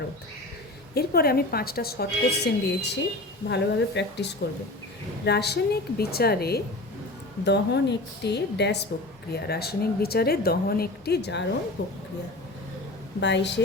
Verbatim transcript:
এরপরে আমি পাঁচটা শর্ট কোশ্চেন দিয়েছি, ভালোভাবে প্র্যাকটিস করবে। রাসায়নিক বিচারে দহন একটি ড্যাশ প্রক্রিয়া। রাসায়নিক বিচারে দহন একটি জারণ প্রক্রিয়া। বাইশে